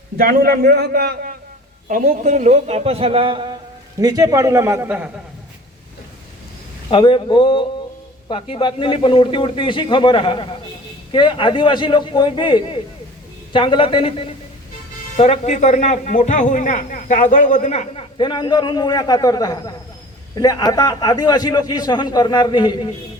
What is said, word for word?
जानूला मिळो का अमुक तरी लोक आपसाला नीचे पाडूला मागता। હવે બહુ પાકી વાત નહીં પણ ઉડતી ઉડતી એવી ખબર હા કે આદિવાસી લોક કોઈ બી ચાંગલા તેની तरक्की करना मोठा होईना का आगळ વધना તેના અંદર હું મૂળ્યા કાતરતા એટલે आता आदिवासी लोक ही सहन करणार नाही।